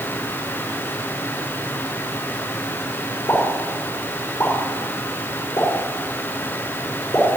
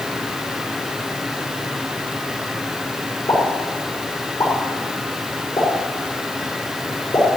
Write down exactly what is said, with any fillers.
(no speech)